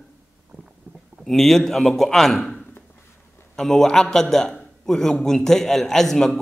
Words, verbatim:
niyad ama go'aan ama wacaqada wuxuu guntay al azma